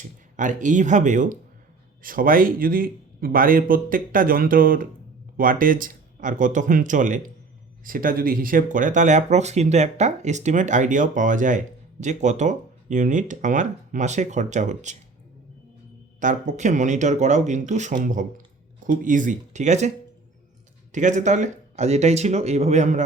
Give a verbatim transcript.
আর এইভাবেও সবাই যদি বাড়ির প্রত্যেকটা যন্ত্রর ওয়াটেজ আর কতক্ষণ চলে সেটা যদি হিসেব করে তাহলে অ্যাপ্রক্স কিন্তু একটা এস্টিমেট আইডিয়াও পাওয়া যায় যে কত ইউনিট আমার মাসে খরচা হচ্ছে। তার পক্ষে মনিটর করাও কিন্তু সম্ভব, খুব ইজি। ঠিক আছে ঠিক আছে তাহলে আজ এটাই ছিল। এইভাবে আমরা